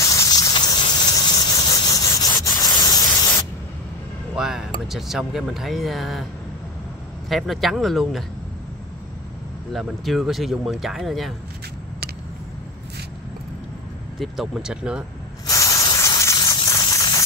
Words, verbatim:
Wow, mình xịt xong cái mình thấy uh, thép nó trắng lên luôn nè. Là mình chưa có sử dụng bàn chải nữa nha. Tiếp tục mình xịt nữa.